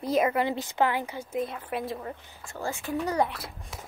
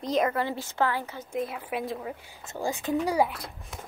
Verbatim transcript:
We are going to be spying because they have friends over. So let's get into that.